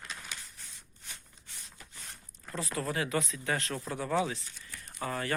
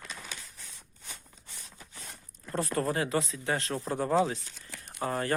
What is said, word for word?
Просто вони досить дешево продавались, а я